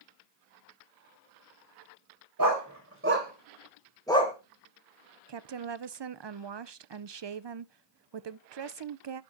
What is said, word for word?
Captain Levison, unwashed, unshaven, with a dressing cap